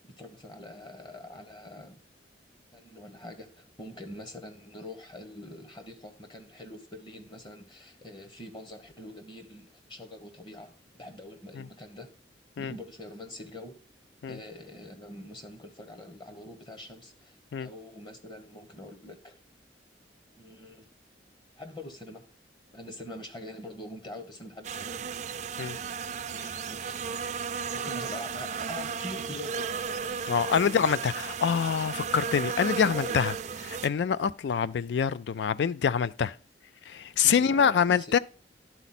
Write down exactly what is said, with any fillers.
بتروح مثلا على على فن ولا حاجة. ممكن مثلا نروح الحديقة في مكان حلو في برلين مثلا، آه، في منظر حلو جميل، شجر وطبيعة. بحب أوي الم- مم. المكان ده. بيكون مم. برضه شوية رومانسي الجو. مم. آه، مثلا ممكن اتفرج على على الغروب بتاع الشمس. مم. أو مثلا ممكن أقول لك، مم، بحب برضه السينما، مع إن السينما مش حاجة يعني برضه ممتعة أوي، بس أنا بحب السينما. مم. ممكن مثلا آه آه آه، كتير كتير. اه انا دي عملتها. اه فكرتني، انا دي عملتها، ان انا اطلع بلياردو مع بنتي عملتها. سينما مثلا اه في السينما. عملتها.